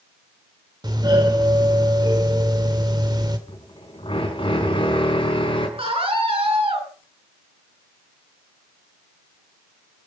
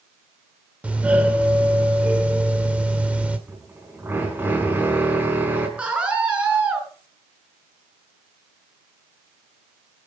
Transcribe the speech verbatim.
(no speech)